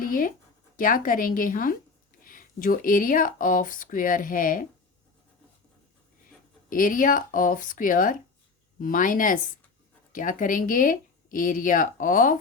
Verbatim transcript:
लिए क्या करेंगे हम, जो एरिया ऑफ स्क्वायर है, एरिया ऑफ स्क्वायर माइनस क्या करेंगे, एरिया ऑफ